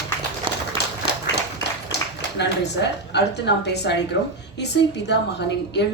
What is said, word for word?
நன்றி சார். அடுத்து நாம் பேச அழைக்கிறோம் இசை பிதாமகனின்